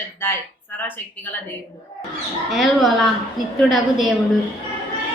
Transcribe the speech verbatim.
సర్వశక్తి గల దేవుడు. ఎల్ ఓలాం నిత్యుడగు దేవుడు.